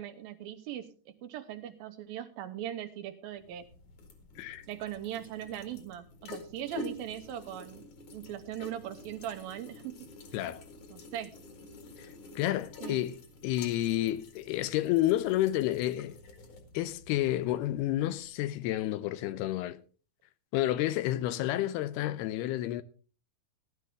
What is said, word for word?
una crisis, escucho gente de Estados Unidos también decir esto de que la economía ya no es la misma. O sea, si ellos dicen eso con inflación de uno por ciento anual, claro, no sé. Claro, y, y es que no solamente, eh, es que, bueno, no sé si tienen uno por ciento anual. Bueno, lo que dice es, los salarios ahora están a niveles de